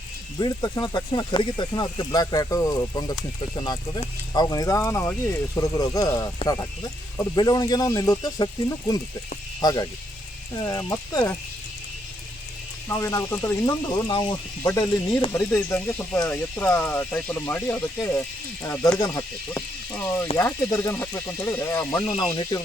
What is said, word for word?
ಬೀಳಿದ ತಕ್ಷಣ ತಕ್ಷಣ ಕರಗಿದ ತಕ್ಷಣ ಅದಕ್ಕೆ ಬ್ಲ್ಯಾಕ್ ರ್ಯಾಟು ಫಂಗಸ್ ಇನ್ಫೆಕ್ಷನ್ ಆಗ್ತದೆ. ಆವಾಗ ನಿಧಾನವಾಗಿ ಸೊರಗು ರೋಗ ಸ್ಟಾರ್ಟ್ ಆಗ್ತದೆ. ಅದು ಬೆಳವಣಿಗೆನೂ ನಿಲ್ಲುತ್ತೆ, ಶಕ್ತಿನೂ ಕುಂದುತ್ತೆ. ಹಾಗಾಗಿ ಮತ್ತು ನಾವೇನಾಗುತ್ತೆ ಅಂತಂದರೆ ಇನ್ನೊಂದು, ನಾವು ಬಡ್ಡೆಯಲ್ಲಿ ನೀರು ಹರಿದೇ ಇದ್ದಂಗೆ ಸ್ವಲ್ಪ ಎತ್ತರ ಟೈಪಲ್ಲಿ ಮಾಡಿ ಅದಕ್ಕೆ ದರ್ಗನ್ ಹಾಕಬೇಕು. ಯಾಕೆ ದರ್ಗನ್ ಹಾಕಬೇಕು ಅಂತ ಹೇಳಿದ್ರೆ, ಆ ಮಣ್ಣು ನಾವು ನೆಟ್ಟಿರೋ